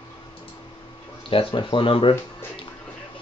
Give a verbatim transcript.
That's my phone number.